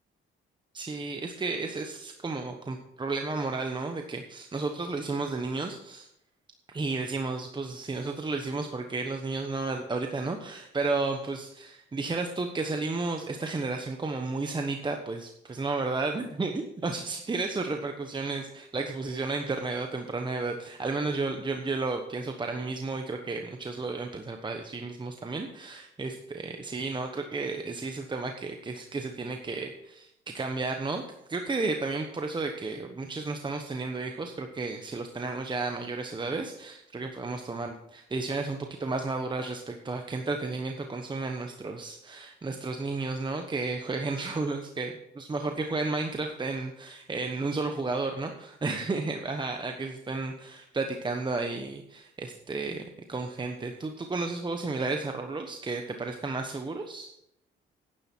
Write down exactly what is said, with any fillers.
Sí, es que ese es como con problema moral, ¿no? De que nosotros lo hicimos de niños y decimos, pues si nosotros lo hicimos, ¿por qué los niños no a- ahorita, no? Pero pues dijeras tú que salimos esta generación como muy sanita, pues, pues no, ¿verdad? O sea, sí tiene sus repercusiones la exposición a internet a temprana edad. Al menos yo, yo, yo lo pienso para mí mismo y creo que muchos lo deben pensar para sí mismos también. Este, sí, no, creo que sí es un tema que, que, que se tiene que, que cambiar, ¿no? Creo que también por eso de que muchos no estamos teniendo hijos, creo que si los tenemos ya a mayores edades, creo que podemos tomar decisiones un poquito más maduras respecto a qué entretenimiento consumen nuestros, nuestros niños, ¿no? Que jueguen Roblox, que es mejor que jueguen Minecraft en, en un solo jugador, ¿no? A, a que se estén platicando ahí, este, con gente. ¿Tú, tú conoces juegos similares a Roblox que te parezcan más seguros?